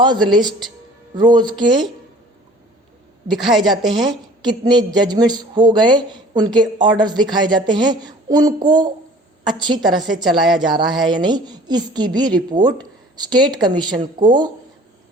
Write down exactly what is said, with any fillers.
clause list रोज़ के दिखाए जाते हैं, कितने जजमेंट्स हो गए उनके ऑर्डर्स दिखाए जाते हैं, उनको अच्छी तरह से चलाया जा रहा है या नहीं, इसकी भी रिपोर्ट स्टेट कमीशन को